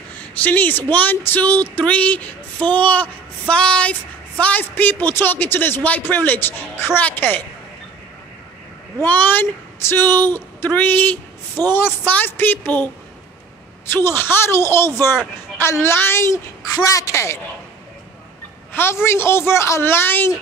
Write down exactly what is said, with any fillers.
Shanice, one, two, three, four, five, five people talking to this white privilege crackhead. One, two, three, four, five people to huddle over a lying crackhead. Hovering over a lying